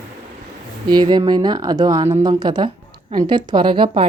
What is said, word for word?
ఏదేమైనా అదో ఆనందం కదా. అంటే త్వరగా